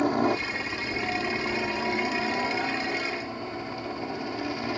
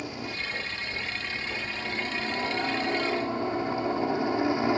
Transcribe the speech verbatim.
(no speech)